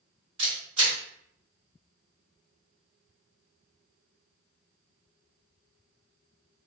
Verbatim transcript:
(no speech)